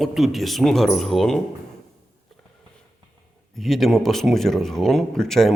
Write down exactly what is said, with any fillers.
Отут є смуга розгону. Їдемо по смузі розгону, включаємо